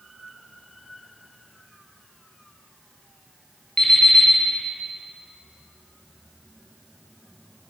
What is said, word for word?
(no speech)